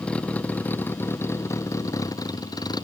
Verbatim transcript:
(no speech)